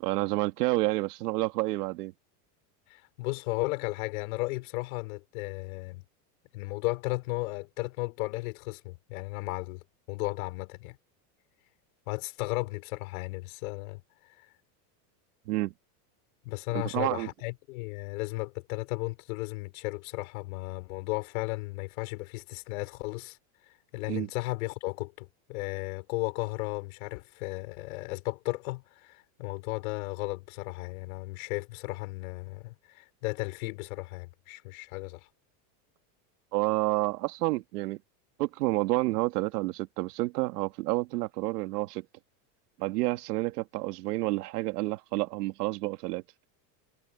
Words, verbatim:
انا زملكاوي يعني، بس انا اقول لك رايي بعدين. بص، هو هقول لك على حاجه. انا رايي بصراحه ان آه، ان موضوع الثلاث نقط الثلاث نقط بتوع الاهلي يتخصموا. يعني انا مع الموضوع ده عامه يعني. وهتستغربني بصراحه يعني، بس انا امم بس انا هم عشان ابقى طبعا. حقاني آه، لازم ابقى الثلاثه بونت دول لازم يتشالوا بصراحه. ما موضوع فعلا ما ينفعش يبقى فيه استثناءات خالص. الاهلي مم. انسحب ياخد عقوبته. آه، قوه قهره مش عارف، آه، اسباب طارئه. الموضوع ده غلط بصراحه يعني. انا مش شايف بصراحه ان آه، ده تلفيق بصراحه يعني. مش مش حاجه صح. هو اصلا يعني فك من موضوع ان هو ثلاثة ولا ستة، بس انت هو في الاول طلع قرار ان هو ستة. بعديها السنة دي كانت بتاع اسبوعين ولا حاجة، قال لك خلاص هم خلاص بقوا ثلاثة.